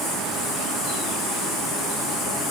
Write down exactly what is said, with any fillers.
(no speech)